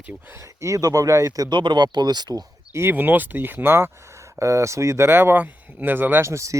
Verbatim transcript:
І додаєте добрива по листу. І вносите їх на е, свої дерева, незалежності